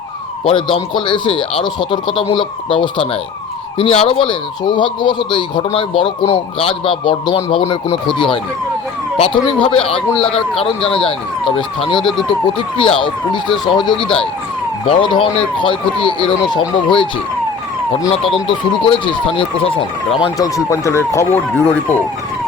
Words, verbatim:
পরে দমকল এসে আরও সতর্কতামূলক ব্যবস্থা নেয়। তিনি আরও বলেন, সৌভাগ্যবশত এই ঘটনায় বড় কোনো গাছ বা বর্ধমান ভবনের কোনো ক্ষতি হয়নি। প্রাথমিকভাবে আগুন লাগার কারণ জানা যায়নি, তবে স্থানীয়দের দ্রুত প্রতিক্রিয়া ও পুলিশের সহযোগিতায় বড় ধরনের ক্ষয়ক্ষতি এড়ানো সম্ভব হয়েছে। ঘটনা তদন্ত শুরু করেছে স্থানীয় প্রশাসন। গ্রামাঞ্চল শিল্পাঞ্চলের খবর, ব্যুরো রিপোর্ট।